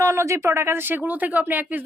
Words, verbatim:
অন্য যে প্রোডাক্ট আছে সেগুলো থেকে আপনি এক পিস